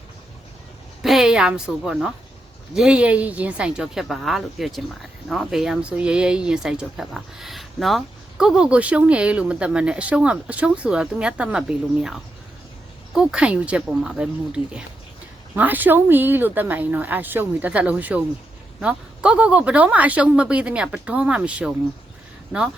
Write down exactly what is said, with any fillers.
ဘယ်ရမဆိုပေါ့နော်ရဲရဲကြီးရင်ဆိုင်ကြောဖြတ်ပါလို့ပြောချင်ပါတယ်နော်ဘယ်ရမဆိုရဲရဲကြီးရင်ဆိုင်ကြောဖြတ်ပါနော်ကိုကိုကိုရှုံးနေလို့မတတ်မှနဲ့အရှုံးကအရှုံးဆိုတာသူများတတ်မှတ်ပေးလို့မရအောင်ကိုခံယူချက်ပုံမှာပဲမူတည်တယ်ငါရှုံးပြီလို့တတ်မှတ်ရင်တော့အရှုံးပြီတစ်သက်လုံးရှုံးပြီနော်ကိုကိုကိုဘယ်တော့မှအရှုံးမပေးသမျှဘယ်တော့မှမရှုံးဘူးနော်